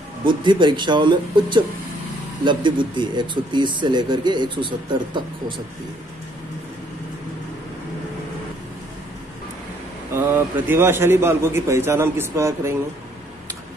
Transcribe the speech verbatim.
बुद्धि परीक्षाओं में उच्च लब्धि बुद्धि एक सौ तीस से लेकर के एक सौ सत्तर तक हो सकती है। प्रतिभाशाली बालकों की पहचान हम किस प्रकार करेंगे?